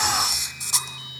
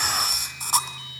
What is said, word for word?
(no speech)